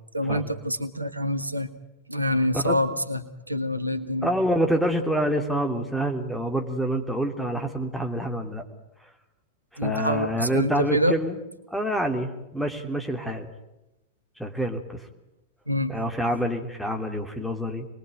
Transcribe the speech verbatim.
تمانية وتلاتين تراك عامل ازاي؟ يعني صعب وسهل كده ولا ايه الدنيا؟ اه هو ما تقدرش تقول عليه صعب وسهل، هو برضه زي ما انت قلت على حسب انت حابب الحاجه ولا لا. انت يعني انت سجلته حابب كده؟ الكيمياء، اه يعني ماشي ماشي الحال، شغال القسم. مم. يعني هو في عملي في عملي وفي نظري.